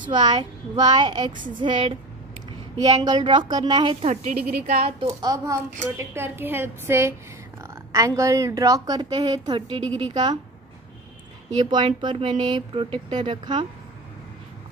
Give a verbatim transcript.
Y Y x Z, ये angle draw करना है थर्टी डिग्री का। तो अब हम प्रोटेक्टर की हेल्प से एंगल ड्रॉ करते हैं थर्टी डिग्री का। ये पॉइंट पर मैंने प्रोटेक्टर रखा